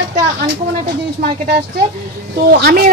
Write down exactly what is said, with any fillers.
একটা আনকমন একটা জিনিস মার্কেটে আসছে, তো আমি